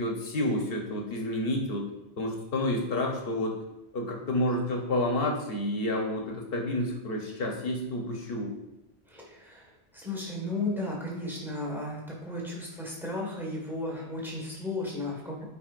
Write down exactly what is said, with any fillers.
И вот силу всё это вот изменить, вот, потому что становится страх, что вот, э, как-то может всё поломаться, и я вот эту стабильность, которая сейчас есть, упущу. Слушай, ну да, конечно, а, такое чувство страха, его очень сложно в каком